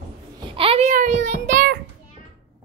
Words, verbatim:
Abby, are you in there?